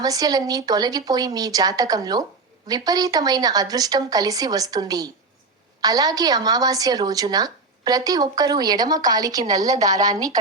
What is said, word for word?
సమస్యలన్నీ తొలగిపోయి మీ జాతకంలో విపరీతమైన అదృష్టం కలిసి వస్తుంది. అలాగే అమావాస్య రోజున ప్రతి ఒక్కరూ ఎడమ కాలికి నల్ల దారాన్ని